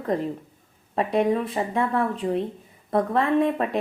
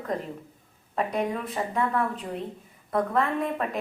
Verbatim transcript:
કર્યું. પટેલનો શ્રદ્ધાભાવ જોઈ ભગવાનને પટેલ